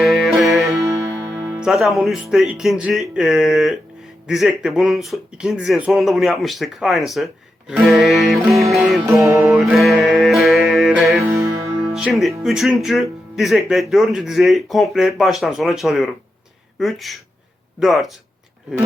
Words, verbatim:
Zaten bunun üstte ikinci e, dizekti. Bunun ikinci dizenin sonunda bunu yapmıştık. Aynısı. Re, mi, mi, do, re, re, re. Şimdi üçüncü dizekle dördüncü dizeyi komple baştan sona çalıyorum. üç, dört.